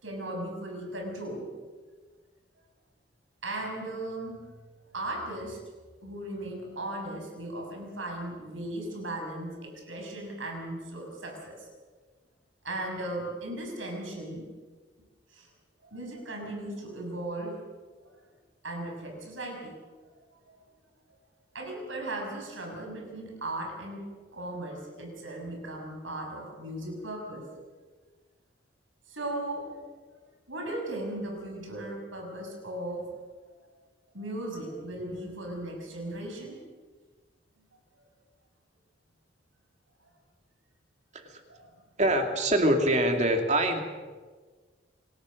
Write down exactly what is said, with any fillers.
cannot be fully controlled. And um, artists who remain honest, they often find ways to balance expression and so success. And uh, in this tension, music continues to evolve and reflect society. I think perhaps the struggle between art and commerce itself become part of music purpose. So, what do you think the future purpose of music will be for the next generation? Yeah, absolutely. And uh, I